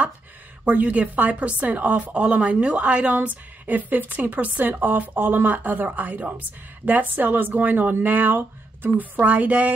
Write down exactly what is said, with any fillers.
shop, where you get five percent off all of my new items and fifteen percent off all of my other items. That sale is going on now through Friday.